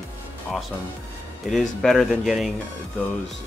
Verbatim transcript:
awesome. It is better than getting those